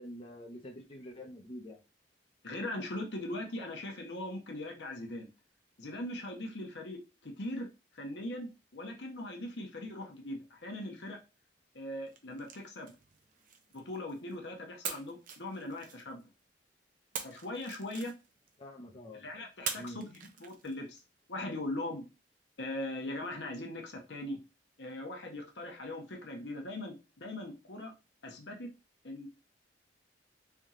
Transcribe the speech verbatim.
ل- لتدريب ريال مدريد يعني. غير انشيلوتي دلوقتي انا شايف ان هو ممكن يرجع زيدان. زيدان مش هيضيف للفريق كتير فنيا، ولكنه هيضيف للفريق روح جديده. احيانا الفرق آه لما بتكسب بطوله واثنين وثلاثه بيحصل عندهم نوع من انواع التشبع، فشويه شويه فاهمك اه. اللعيبه بتحتاج صوت جديد في اوضه اللبس، واحد يقول لهم آه يا جماعه احنا عايزين نكسب تاني، آه واحد يقترح عليهم فكره جديده. دايما دايما الكوره اثبتت ان